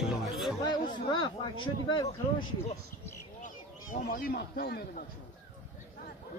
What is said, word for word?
الله يخليك باي وصراف شو دي باي كروشي وما دي ما بتاو ميري باشا